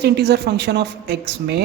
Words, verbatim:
integer function of x में